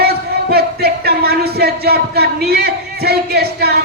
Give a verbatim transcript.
প্রত্যেকটা মানুষের job card নিয়ে সেই কেসটা